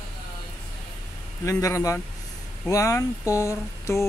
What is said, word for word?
Ilang beer na ba? one, four, two,